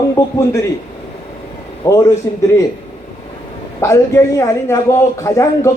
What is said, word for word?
경복분들이 어르신들이 빨갱이 아니냐고 가장 걱